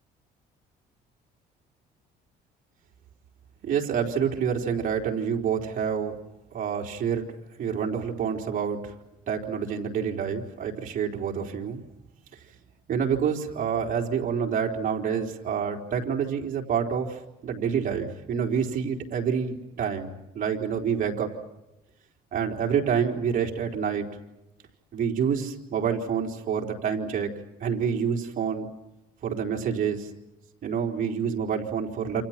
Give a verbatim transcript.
Yes, absolutely, you are saying right, and you both have uh, shared your wonderful points about technology in the daily life. I appreciate both of you. You know, because uh, as we all know that nowadays uh, technology is a part of the daily life. You know, we see it every time. Like you know, we wake up, and every time we rest at night, we use mobile phones for the time check, and we use phone for the messages. You know, we use mobile phone for learning